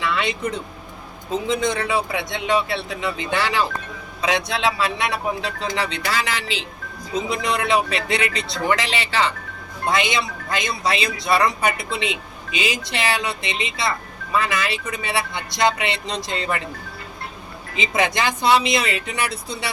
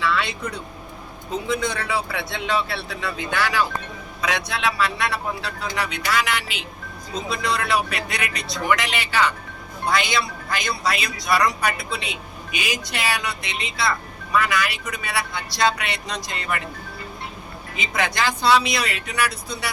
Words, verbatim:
నాయకుడు పుంగునూరులో ప్రజల్లోకి వెళ్తున్న విధానం, ప్రజల మన్నన పొందుతున్న విధానాన్ని పుంగునూరులో పెద్దిరెడ్డి చూడలేక భయం భయం భయం జ్వరం పట్టుకుని ఏం చేయాలో తెలియక మా నాయకుడి మీద హత్యా ప్రయత్నం చేయబడింది. ఈ ప్రజాస్వామ్యం ఎటు నడుస్తుందో